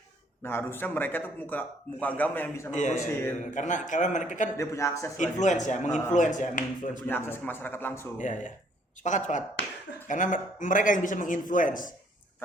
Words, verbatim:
Nah harusnya mereka tuh muka muka agama yang bisa ngurusin. Iya, iya. Karena karena mereka kan dia punya akses influence gitu. ya, menginfluence uh, ya, menginfluence punya akses ke masyarakat langsung. Iya, iya. Sepakat, sepakat. Karena mereka yang bisa menginfluence.